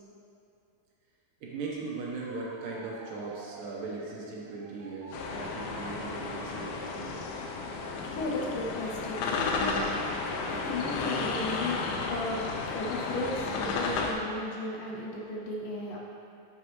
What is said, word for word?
It makes me wonder what kind of jobs uh, will exist in twenty years that we immediately see today. Yeah, that's very nice take. Um, I think the uh, the field is still just emerging and interpreting A I